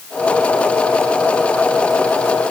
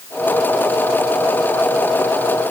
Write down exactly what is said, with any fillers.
(no speech)